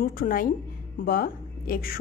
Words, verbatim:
root nine বা একশো